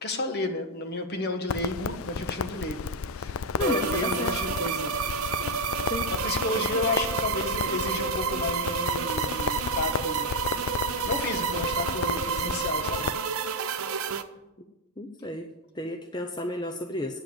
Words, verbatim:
que é só ler, né? Na minha opinião de leigo, na ficção de leigo. Não, mas tem um monte de coisa. A psicologia eu acho que talvez exija um pouco mais de tato, não físico, mas tato essencial, sabe? Não sei, teria que pensar melhor sobre isso.